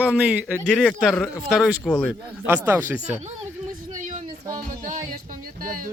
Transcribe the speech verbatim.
Главний директор второї школи, оставшийся. Ну, ми ж знайомі з вами, да, я ж пам'ятаю.